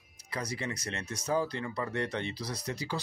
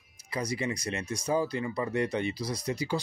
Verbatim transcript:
casi que en excelente estado, tiene un par de detallitos estéticos.